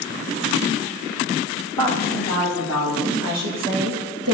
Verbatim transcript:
About ten thousand dollars, I should say.